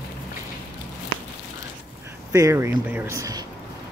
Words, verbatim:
Very embarrassing.